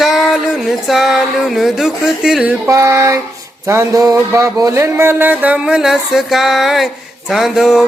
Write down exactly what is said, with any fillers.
चालून चालून दुखतील पाय, चांदोबा बोलेन मला दमलस काय, चांदो